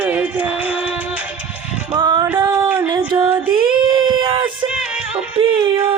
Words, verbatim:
মরণ যদি আসে প্রিয়